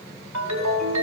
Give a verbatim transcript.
(no speech)